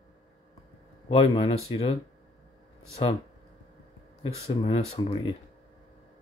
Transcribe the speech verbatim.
와이 마이너스 일은 삼, x 마이너스 삼분의 일.